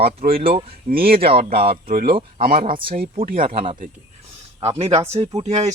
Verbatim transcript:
দাওয়াত রইল, নিয়ে যাওয়ার দাওয়াত রইল আমার রাজশাহী পুঠিয়া থানা থেকে। আপনি রাজশাহী পুঠিয়ায়